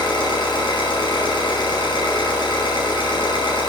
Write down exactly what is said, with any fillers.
(no speech)